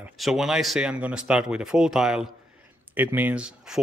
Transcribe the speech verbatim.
So when I say I'm going to start with a full tile, it means full